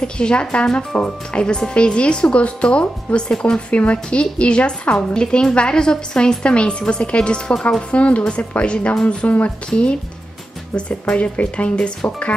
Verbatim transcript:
que já tá na foto. Aí você fez isso, gostou, você confirma aqui e já salva. Ele tem várias opções também. Se você quer desfocar o fundo, você pode dar um zoom aqui, você pode apertar em desfocar.